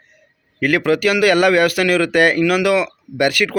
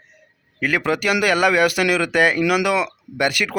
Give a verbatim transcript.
ಇಲ್ಲಿ ಪ್ರತಿಯೊಂದು ಎಲ್ಲ ವ್ಯವಸ್ಥೆನೂ ಇರುತ್ತೆ. ಇನ್ನೊಂದು ಬೆಡ್ಶೀಟ್